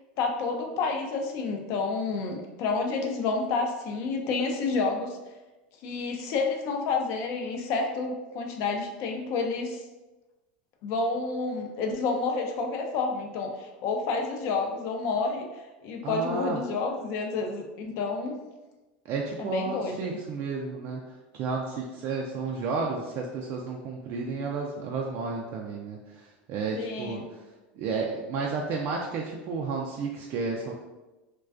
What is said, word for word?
tá todo o país assim. Então, para onde eles vão tá assim, e tem esses jogos que se eles não fazerem em certa quantidade de tempo, eles vão eles vão morrer de qualquer forma. Então, ou faz os jogos ou morre e pode morrer nos Ah, jogos e às vezes, então é é tipo bem Round doido. Six mesmo, né? Que Round Six é, são os jogos e se as pessoas não cumprirem, elas, elas morrem também, né? É tipo. Sim. É, mas a temática é tipo Round Six, que é, são